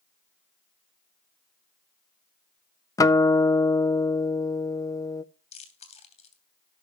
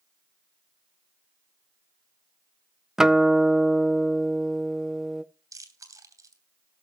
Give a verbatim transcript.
(no speech)